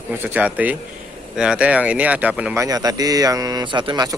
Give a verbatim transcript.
Sejati. Ternyata yang ini ada penumpangnya. Tadi yang satu masuk